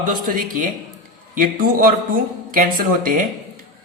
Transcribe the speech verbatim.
दोस्तों देखिए ये टू और टू कैंसिल होते हैं